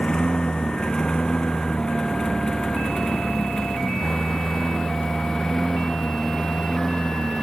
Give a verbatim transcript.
(no speech)